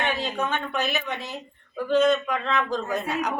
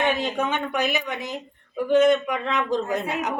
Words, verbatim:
कहंगा पहले बनी प्रणाम गुरु बहना।